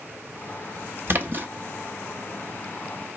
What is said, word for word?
(no speech)